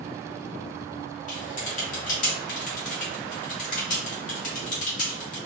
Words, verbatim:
(no speech)